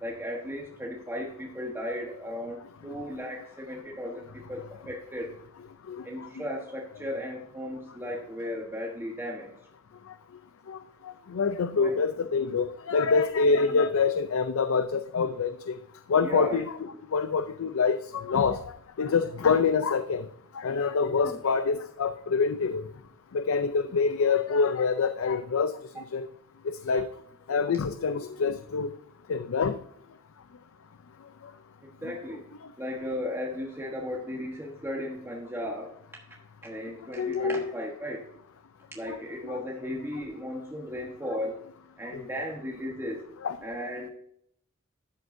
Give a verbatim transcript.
Like at least thirty-five people died, around two lakh seventy thousand people affected. Infrastructure and homes like were badly damaged. But the protest, the thing though, like that's Air India crash in Ahmedabad, just out wrenching. one Yeah, forty-two, one forty-two lives lost. It just burned in a second. And uh, the worst part is uh, preventable. Mechanical failure, poor weather, and rush decision. It's like every system is stretched too thin, right? exactly. Like uh, as you said about the recent flood in Punjab uh, in twenty twenty-five, right? Like it was a heavy monsoon rainfall and dam releases and